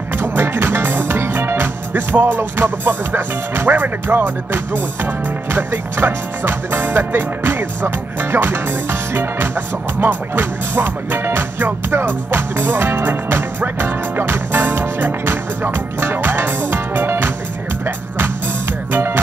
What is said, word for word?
Don't make enemies with me. It's for all those motherfuckers that's swearing to God that they doing something, that they touching something, that they being something. Y'all niggas ain't shit. That's on my mama bringing trauma, nigga. Young thugs, fuck the drugs, niggas making records. Y'all niggas ain't checking, cause y'all gon' get your assholes torn. They tearing patches up.